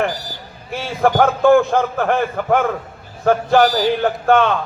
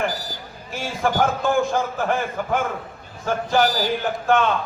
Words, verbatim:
कि सफर तो शर्त है, सफर सच्चा नहीं लगता।